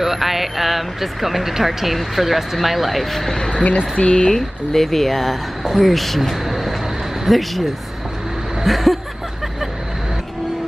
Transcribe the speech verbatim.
I am just coming to Tartine for the rest of my life. I'm gonna see Olivia. Where is she? There she is.